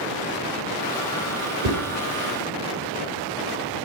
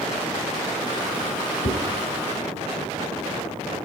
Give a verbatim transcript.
(no speech)